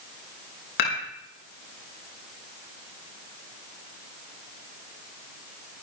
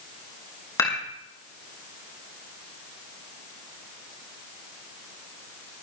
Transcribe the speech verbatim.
(no speech)